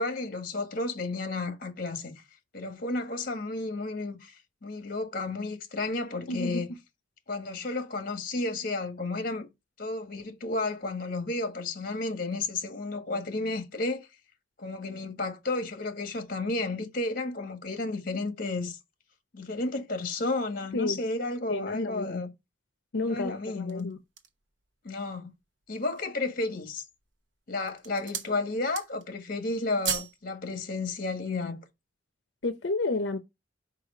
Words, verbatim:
y los otros venían a, a clase. Pero fue una cosa muy, muy, muy loca, muy extraña, porque cuando yo los conocí, o sea, como eran todo virtual, cuando los veo personalmente en ese segundo cuatrimestre, como que me impactó, y yo creo que ellos también, ¿viste? Eran como que eran diferentes, diferentes personas, no Sí, sé, era algo, sí, no es lo algo, mismo. no Nunca es va lo a ser lo mismo. mismo. No. ¿Y vos qué preferís? ¿La, la virtualidad o preferís lo- la presencialidad? Depende de la